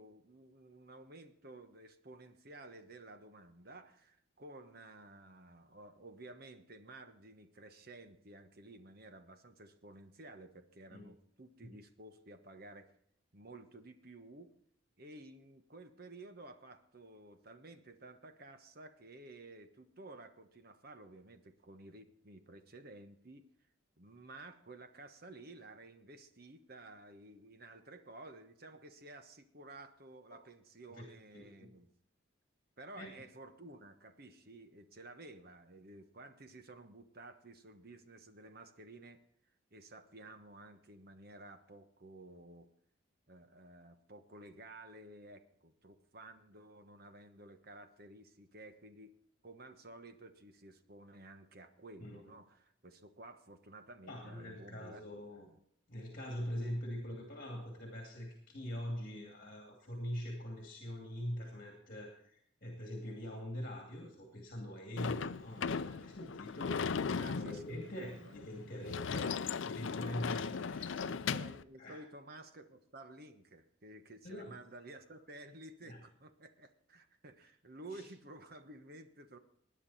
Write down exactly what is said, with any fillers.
un aumento esponenziale della domanda con uh, ovviamente margini crescenti anche lì in maniera abbastanza esponenziale, perché erano mm. tutti disposti a pagare molto di più, e in quel periodo ha fatto talmente tanta cassa che tuttora continua a farlo, ovviamente con i ritmi precedenti, ma quella cassa lì l'ha reinvestita in altre cose. Diciamo che si è assicurato la pensione, però è fortuna, capisci? E ce l'aveva. Quanti si sono buttati sul business delle mascherine, e sappiamo anche in maniera poco, eh, poco legale, ecco, truffando, non avendo le caratteristiche, quindi come al solito ci si espone anche a quello, mm. no? Questo qua fortunatamente ah, nel, caso, nel caso per esempio di quello che parlavo, potrebbe essere che chi oggi uh, fornisce connessioni internet, eh, per esempio via onde radio, sto pensando a E I, no? diventerebbe il solito Musk con Starlink che, che ce la manda via satellite. Lui probabilmente